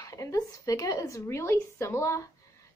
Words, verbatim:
And this figure is really similar